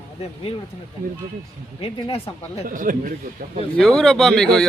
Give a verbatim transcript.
అదే మీరు కూడా తినేస్తాం, మీరు తినేస్తాం, పర్లేదు. ఎవరబ్బా మీకు